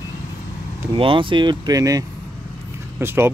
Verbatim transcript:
वहाँ से ट्रेनें स्टॉप